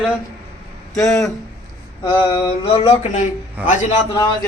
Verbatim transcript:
तर लोक नाही आजीनाथ नावाचे